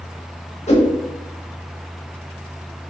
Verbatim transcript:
(no speech)